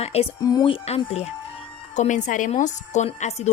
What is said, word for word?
es muy amplia. Comenzaremos con aciduria